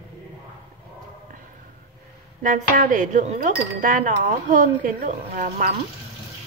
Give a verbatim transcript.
Làm sao để lượng nước của chúng ta nó hơn cái lượng mắm.